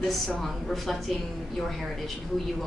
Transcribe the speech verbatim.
this song reflecting your heritage and who you are.